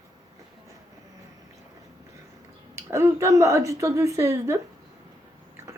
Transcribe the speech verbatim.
Hafiften bir acı tadı sezdim.